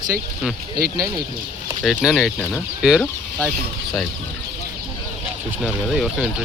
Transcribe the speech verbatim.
eight nine eight nine eight nine eight nine పేరు సాయి కుమార్ సాయి కుమార్ చూసినారు కదా ఎవరికైనా ఇంట్రెస్ట్